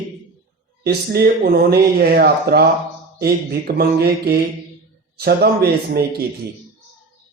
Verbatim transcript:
इसलिए उन्होंने यह यात्रा एक भिखमंगे के छद्म वेश में की थी।